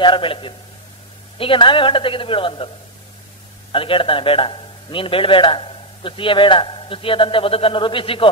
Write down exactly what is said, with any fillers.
ಯಾರು ಬೆಳಿತಿದ್ರು. ಈಗ ನಾವೇ ಹೊಂಡ ತೆಗೆದು ಬೀಳುವಂಥದ್ದು. ಅದಕ್ಕೆ ಹೇಳ್ತಾನೆ, ಬೇಡ, ನೀನು ಬೀಳ್ಬೇಡ, ತುಸಿಯ ಬೇಡ, ತುಸಿಯದಂತೆ ಬದುಕನ್ನು ರೂಪಿಸಿಕೋ.